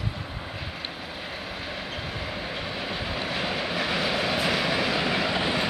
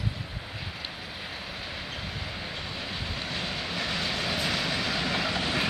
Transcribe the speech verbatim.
(no speech)